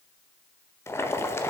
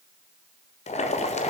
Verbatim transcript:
(no speech)